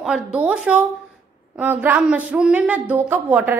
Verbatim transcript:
और दो सौ ग्राम मशरूम में मैं दो कप वाटर